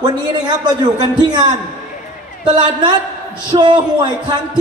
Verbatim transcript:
วันนี้นะครับเราอยู่กันที่งานตลาดนัดโชว์หวยครั้งที่